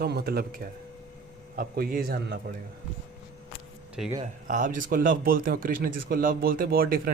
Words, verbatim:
तो मतलब क्या है आपको ये जानना पड़ेगा, ठीक है। आप जिसको लव बोलते हो, कृष्ण जिसको लव बोलते हैं, बहुत डिफरेंट